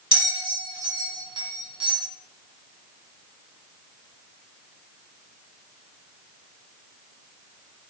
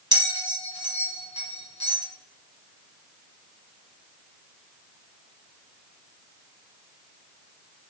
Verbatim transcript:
(no speech)